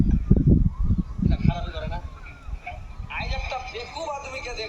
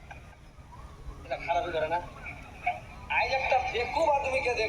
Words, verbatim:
খারাপ করে না আজ একটা বেকুব আদমিকে